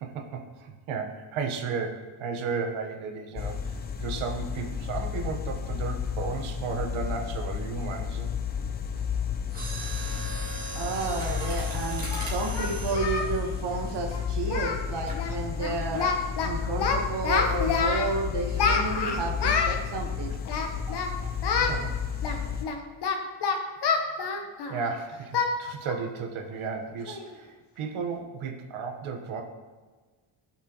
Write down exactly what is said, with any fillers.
Yeah, I swear, I swear, I did it, you know. Because some people, some people talk to their phones more than actual humans. Oh, yeah, and some people use their phones as shields, like when they're uncomfortable or bored, they suddenly have to check something. Yeah, totally, totally. Yeah, because people whip out their phone